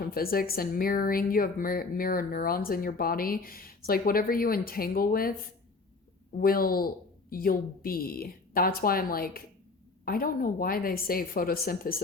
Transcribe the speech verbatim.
physics and mirroring. You have mir- mirror neurons in your body. It's like whatever you entangle with will you'll be. That's why I'm like, I don't know why they say photosynthesis